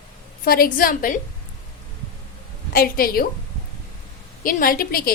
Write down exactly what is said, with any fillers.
For example, I will tell you, in multiplication